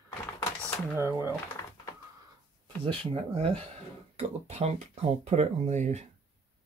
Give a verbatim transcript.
So we'll position that there. Got the pump, I'll put it on the